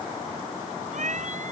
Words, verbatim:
(no speech)